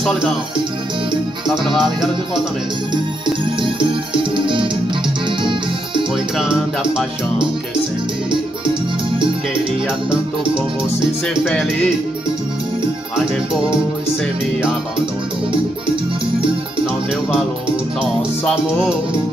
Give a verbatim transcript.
Solidão. Toca no vale, quero de volta também. Foi grande a paixão que senti. Queria tanto com você ser feliz, mas depois você me abandonou. Não deu valor nosso amor.